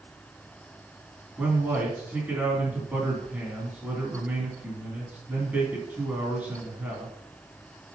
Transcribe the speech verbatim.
When light, take it out into buttered pans, let it remain a few minutes, then bake it two hours and a half.